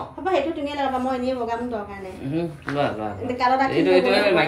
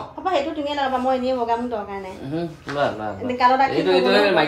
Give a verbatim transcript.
হ'ব সেইটো তুমি লগাবা মই এনেই বগা মোক দৰকাৰ নাই। হুম বাহ বাহ এইটো এইটো